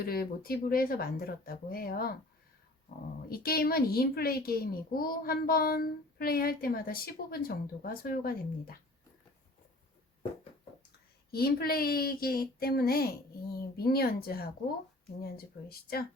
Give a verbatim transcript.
를 모티브로 해서 만들었다고 해요. 어, 이 게임은 이 인 플레이 게임이고 한 번 플레이할 때마다 십오 분 정도가 소요가 됩니다. 이 인 플레이이기 때문에 이 미니언즈하고, 미니언즈 보이시죠?